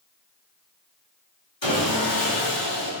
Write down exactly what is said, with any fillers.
(no speech)